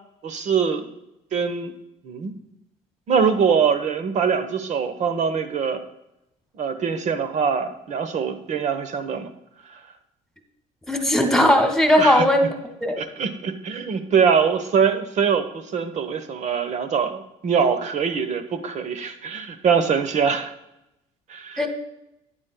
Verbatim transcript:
不是跟嗯，那如果人把两只手放到那个呃电线的话，两手电压会相等吗？不知道，是一个好问题。对啊，我虽然虽然我不是很懂为什么两脚鸟可以，人不可以，非常神奇啊。